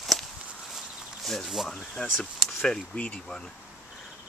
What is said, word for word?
There's one. That's a fairly weedy one.